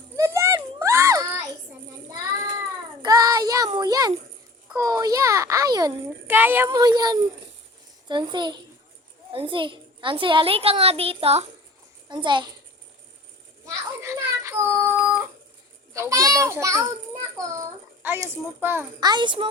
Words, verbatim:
Nalan mo! Ah, isa na lang. Kaya mo yan. Kuya, ayon. Kaya mo yan. Sansi. Sansi. Sansi, halika nga dito. Sansi. Daog na ako. Daog na daw siya. Daog na ako. Ayos mo pa. Ayos mo